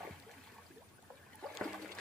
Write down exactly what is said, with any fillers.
(no speech)